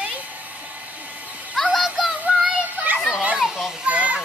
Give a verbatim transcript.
Oh, look, a lion!